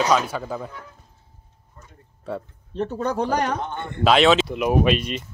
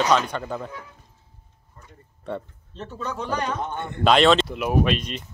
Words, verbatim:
खा नहीं सकता मैं। ये टुकड़ा खोलना है ना यो। तो लो भाई जी